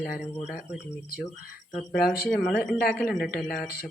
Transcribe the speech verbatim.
എല്ലാവരും കൂടെ ഒരുമിച്ചു. അപ്പോൾ ഇപ്രാവശ്യം നമ്മൾ ഉണ്ടാക്കലുണ്ട് കേട്ടോ എല്ലാ വർഷം